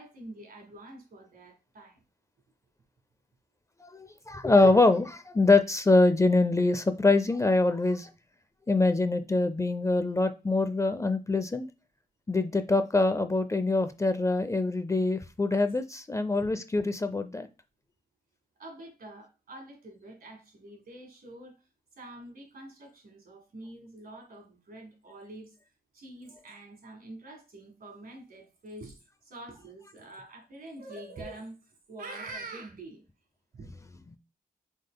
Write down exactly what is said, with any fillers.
surprisingly advanced for their time. Uh, wow, that's uh, genuinely surprising. I always imagine it uh, being a lot more uh, unpleasant. Did they talk uh, about any of their uh, everyday food habits? I'm always curious about that. A bit, uh, a little bit actually. They showed some reconstructions of meals, lot of bread, olives, cheese, and some interesting fermented fish sauces. Uh, apparently, garam was a big deal.